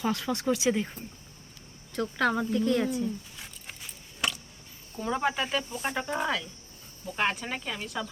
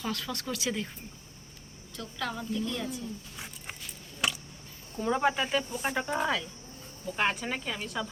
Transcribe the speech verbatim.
ফসফস করছে দেখুন, চোখটা আমার দিকেই আছে। কুমড়ো পাতাতে পোকা টোকা হয়? পোকা আছে নাকি? আমি সব